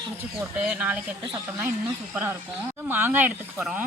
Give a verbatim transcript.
பிடிச்சி போட்டு நாளைக்கு எடுத்து சாப்பிட்டோம்னா இன்னும் சூப்பராக இருக்கும். மாங்காய் எடுத்துக்க போகிறோம்.